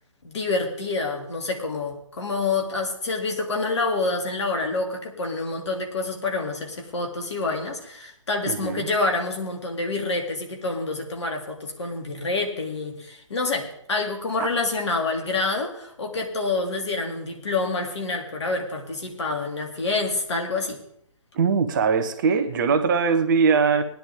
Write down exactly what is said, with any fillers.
divertida, no sé cómo, cómo has- si has visto cuando en la boda hacen la hora loca que ponen un montón de cosas para uno hacerse fotos y vainas, tal vez como que Ujú. lleváramos un montón de birretes y que todo el mundo se tomara fotos con un birrete y no sé, algo como relacionado al grado o que todos les dieran un diploma al final por haber participado en la fiesta, algo así. Mm, ¿sabes qué? Yo la otra vez vi a